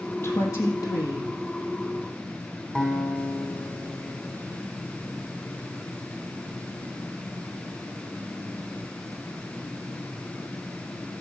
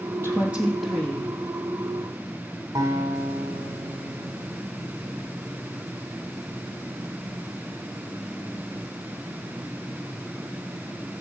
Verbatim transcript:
twenty-three,